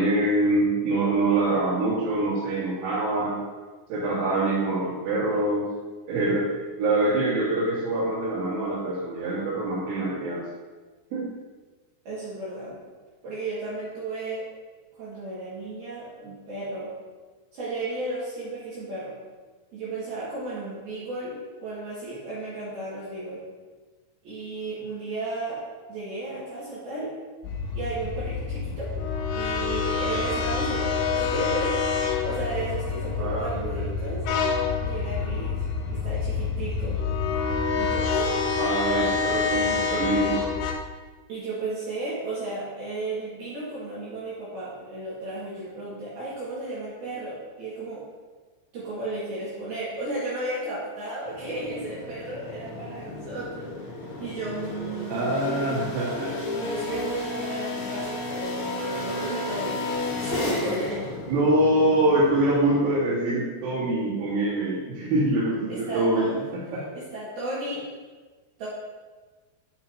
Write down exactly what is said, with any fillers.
no, no ladraba mucho, no se enojaba, se trataba bien con otros perros. Eh, la verdad que yo creo que eso va más de la mano a la personalidad del perro más que en la crianza. Eso es verdad. Porque yo también tuve, cuando era niña, un perro. O sea, yo de niña siempre quise un perro. Y yo pensaba como en un beagle o algo así, pero me encantaban los beagle. Y un día llegué a casa y tal, y había un perrito chiquito. Y él estaba súper, o sea, de esos que son como Ah, barbuditos. Y era gris, y estaba chiquitico. Y yo, ah, esos perros son súper lindos. Y yo pensé, o sea, él vino con un amigo de mi papá, él lo trajo y yo le pregunté, ay, ¿cómo se llama el perro? Y él como, ¿tú cómo le quieres poner? O sea, yo no había captado que ese perro era para nosotros. Y yo, Ah, pero es que a mí no me da casa, pero no le parece. no, estuve a punto de decir Tommy con M y le pusiste Está Tommy. Tommy, está Tony,